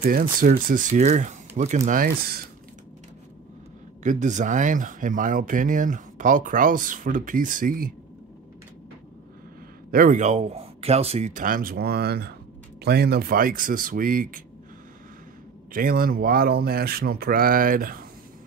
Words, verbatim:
The inserts this year looking nice. Good design, in my opinion. Paul Krause for the P C. There we go. Kelsey times one. Playing the Vikes this week. Jalen Waddle, National Pride.